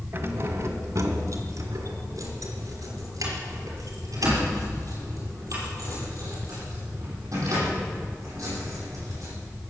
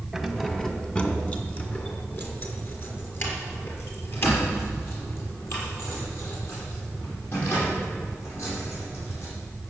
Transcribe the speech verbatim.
(no speech)